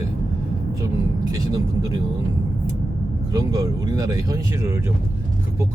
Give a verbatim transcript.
좀 계시는 분들은 그런 걸 우리나라의 현실을 좀 극복